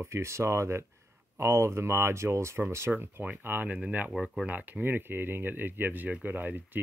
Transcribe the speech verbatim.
If you saw that all of the modules from a certain point on in the network were not communicating, it, it gives you a good idea